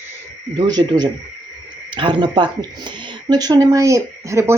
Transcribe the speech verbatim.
Дуже-дуже гарно пахнуть. Ну, якщо немає грибочків,